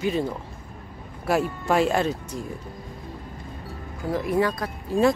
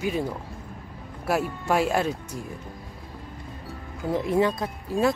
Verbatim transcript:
ビルのがいっぱいあるっていう、この田舎田